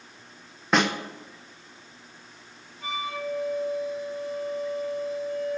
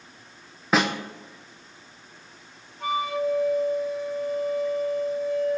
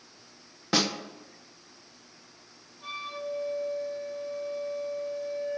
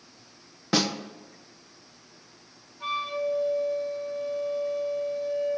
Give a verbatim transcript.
(no speech)